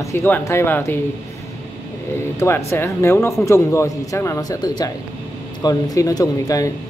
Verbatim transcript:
Khi các bạn thay vào thì các bạn sẽ, nếu nó không trùng rồi thì chắc là nó sẽ tự chạy, còn khi nó trùng thì cái